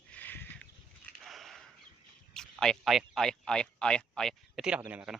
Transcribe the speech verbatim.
Ai, ai, ai, ai, ai, ai. Ja tira hoito nimen aikana.